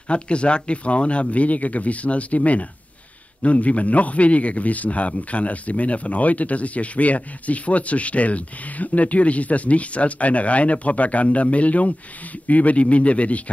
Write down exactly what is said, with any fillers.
hat gesagt, die Frauen haben weniger Gewissen als die Männer. Nun, wie man noch weniger Gewissen haben kann als die Männer von heute, das ist ja schwer sich vorzustellen. Und natürlich ist das nichts als eine reine Propagandameldung über die Minderwertigkeit